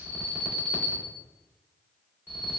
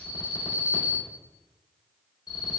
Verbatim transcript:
(no speech)